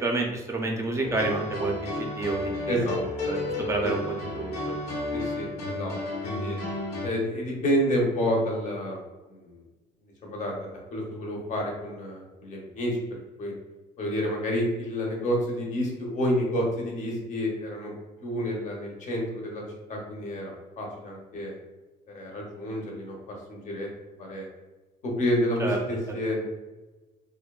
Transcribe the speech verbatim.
Sicuramente strumenti musicali, ma anche qualche C D o vinile, Esatto. giusto per avere un po' di tutto. Sì, sì, esatto. Quindi, ehm, e dipende un po' dal mhmm, diciamo da da da quello che volevo fare con con gli amici, perché poi, voglio dire, magari il negozio di dischi o i negozi di dischi erano più nel nel centro della città, quindi era più facile anche, ehm, raggiungerli, no, farsi un giretto, fare scoprire della musica Certo, cer insieme.